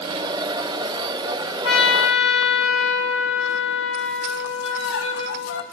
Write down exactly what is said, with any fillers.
(no speech)